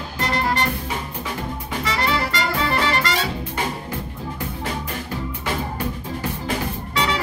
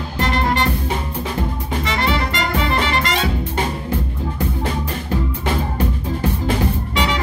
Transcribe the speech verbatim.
(no speech)